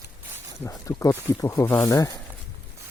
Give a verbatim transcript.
No, tu kotki pochowane.